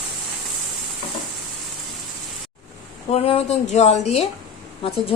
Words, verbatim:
পরিমাণ মতন জল দিয়ে মাছের